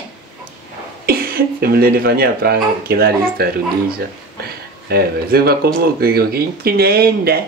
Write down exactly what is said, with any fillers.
Simlenifanyia prank kidhali sitarudisha. Eh, wewe unakumbuka kinaenda.